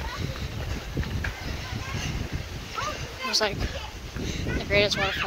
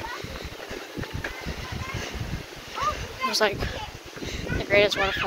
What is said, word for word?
It was like the greatest waterfall.